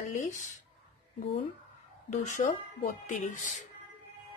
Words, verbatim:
চল্লিশ গুণ দুশো বত্রিশ।